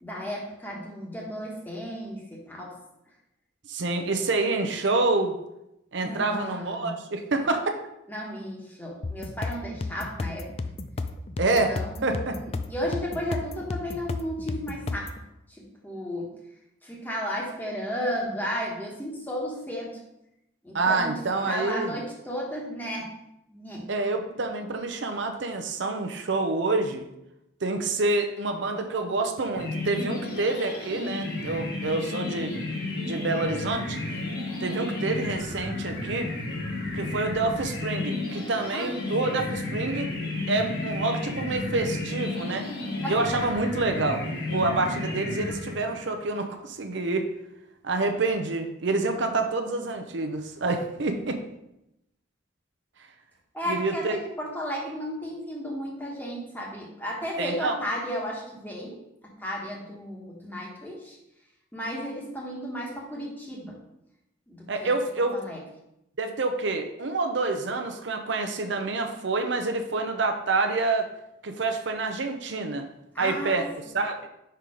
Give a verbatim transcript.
da época do, de adolescência e tal. Sim, e você ia em show, entrava no mote? Não ia em show. Meus pais não deixavam na época. É? Então, e hoje, depois de adulta, eu também não, não tive mais saco. Tipo, ficar lá esperando. Ai, eu sinto sono cedo. Então, ah, então ficar aí... lá a noite toda, né? É, eu também, pra me chamar a atenção no show hoje, tem que ser uma banda que eu gosto muito. Teve um que teve aqui, né? Eu, eu sou de, de Belo Horizonte. Teve um que teve recente aqui, que foi o The Offspring, que também, o The Offspring é um rock tipo meio festivo, né? E eu achava muito legal. A batida deles, eles tiveram um show que eu não consegui ir, arrependi. E eles iam cantar todas as antigas. Aí... É, porque ter... em Porto Alegre não tem vindo muita gente, sabe? Até veio é, a Tária, eu acho que veio, a Tária do, do Nightwish, mas eles estão indo mais para Curitiba do que é, eu, Porto eu, Alegre. Deve ter o quê? Um ou dois anos que uma conhecida minha foi, mas ele foi no da Tária, que foi, acho que foi na Argentina, aí ah, perto, sabe?